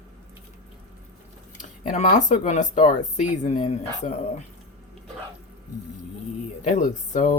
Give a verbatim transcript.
And I'm also going to start seasoning this. Uh, yeah, that looks so